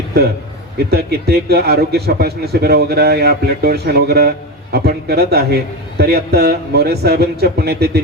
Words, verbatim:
इथं कित्येक आरोग्य तपासणी शिबिर वगैरे या ब्लड डोनेशन वगैरे आपण करत आहे. तरी आता मोरे साहेबांच्या पुण्यतिथी